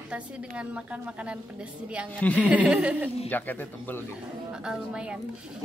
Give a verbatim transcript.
Atasi dengan makan makanan pedas jadi anget. Jaketnya tebel dia. Uh, lumayan.